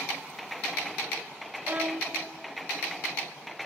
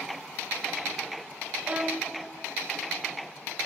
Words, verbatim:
(no speech)